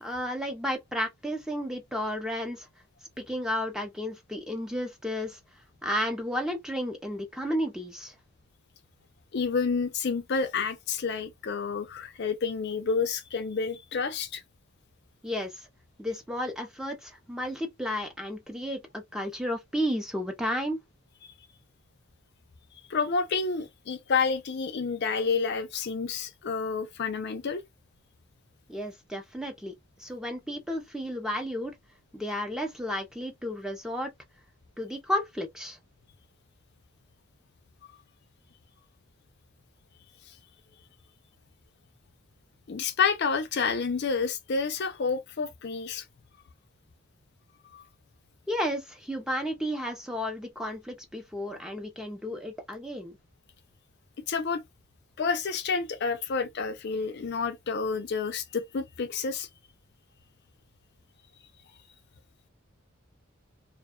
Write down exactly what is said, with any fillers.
Uh, like by practicing the tolerance, speaking out against the injustice, and volunteering in the communities. Even simple acts like uh, helping neighbors can build trust. Yes, the small efforts multiply and create a culture of peace over time. Promoting equality in daily life seems uh, fundamental. Yes, definitely. So when people feel valued, they are less likely to resort to the conflicts. Despite all challenges, there is a hope for peace. Yes, humanity has solved the conflicts before and we can do it again. It's about persistent effort, I feel, not uh, just the quick fixes.